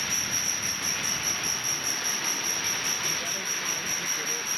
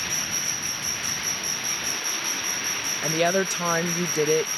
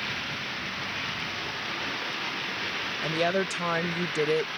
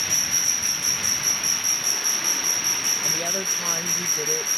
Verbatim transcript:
And the other time you did it